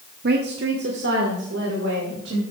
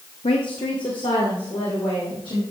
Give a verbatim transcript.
Great streets of silence led away,